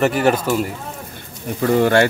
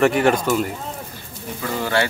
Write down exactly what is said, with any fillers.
గడుస్తుంది. ఇప్పుడు రైతు